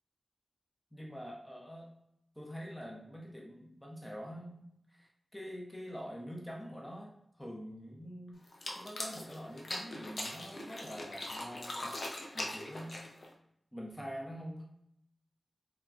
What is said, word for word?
Nhưng mà ở tôi thấy là mấy cái tiệm bánh xèo á, cái cái loại nước chấm của nó thường nó có một cái loại nước chấm gì mà nó rất là ngon, mà kiểu mình pha nó không